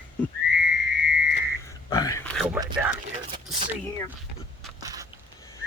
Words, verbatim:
All right, go back down here to see him.